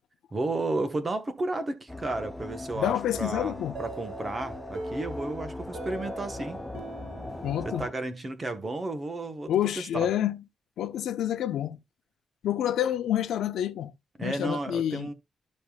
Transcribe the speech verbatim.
Vou, eu vou dar uma procurada aqui, cara, pra ver se eu Dá uma acho pesquisada, pra, pô. pra comprar aqui. Eu vou, eu acho que eu vou experimentar sim. Você tá Pronto. garantindo que é bom, eu vou, eu vou, vou Oxe, testar. é. Pode ter certeza que é bom. Procura até um, um restaurante aí, pô. Um É, restaurante não, eu tenho de. um.